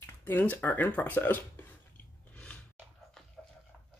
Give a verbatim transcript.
Things are in process.